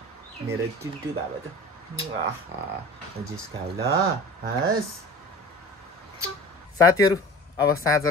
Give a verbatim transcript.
मेरो चिल्टु बाबा त आहा जिस्काउ ल हस् साथीहरु अब साँझ